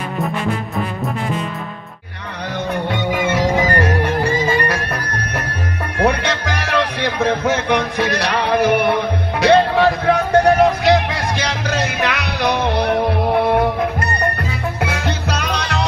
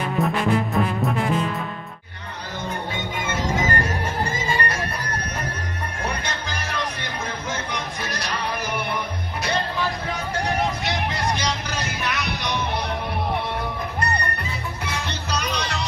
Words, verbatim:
Porque Pedro siempre fue considerado el más grande de los jefes que han reinado.